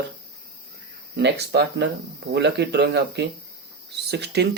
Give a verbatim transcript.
next partner, भूला की drawing आपकी सिक्सटीन्थ